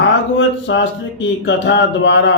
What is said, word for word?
भागवत शास्त्र की कथा द्वारा